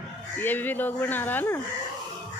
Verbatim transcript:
ये भी लोग बना रहा है ना।